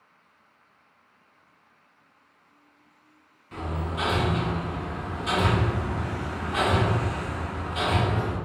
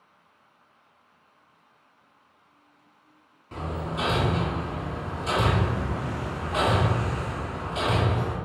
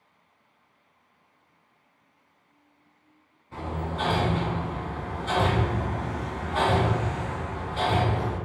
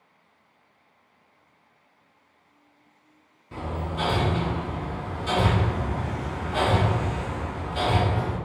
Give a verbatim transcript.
(no speech)